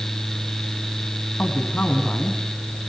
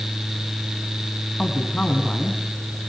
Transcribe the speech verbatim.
Oh, the town, right?